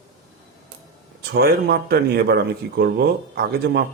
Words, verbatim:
ছয়ের মাপটা নিয়ে এবার আমি কি করব, আগে যে মাপ